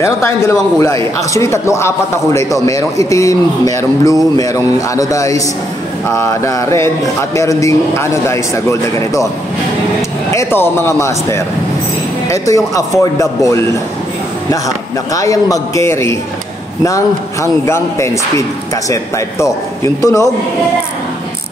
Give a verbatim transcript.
Meron tayong dalawang kulay. Actually, tatlo, apat na kulay ito. Merong itim, merong blue, merong anodized uh, na red, at meron ding anodized na gold na ganito. Ito, mga master, ito yung affordable na hub na kayang mag-carry ng hanggang ten speed cassette type to. Yung tunog,